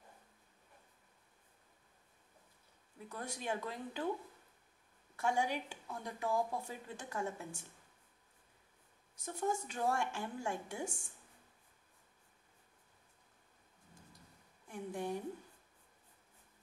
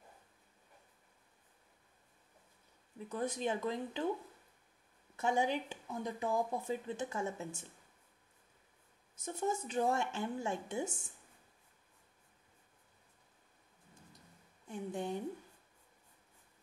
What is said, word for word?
because we are going to color it on the top of it with a color pencil. So first draw an M like this, and then